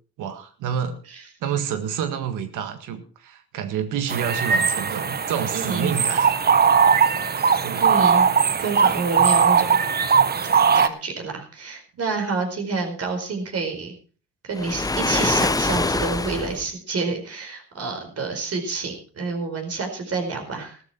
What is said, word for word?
哇，那么那么神圣，那么伟大，就感觉必须要去完成的这种使命感。嗯，真的，我有那种感觉啦。那好，今天很高兴可以跟你一起想象这个未来世界呃的事情，嗯，我们下次再聊吧。